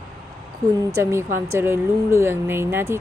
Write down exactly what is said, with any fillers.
คุณจะมีความเจริญรุ่งเรืองในหน้าที่